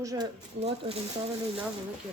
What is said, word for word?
Дуже лот орієнтований на великі